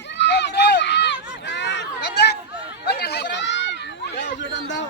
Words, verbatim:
দাও